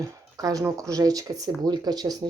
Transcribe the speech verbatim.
кожного кружечка, цибулька, чесничок.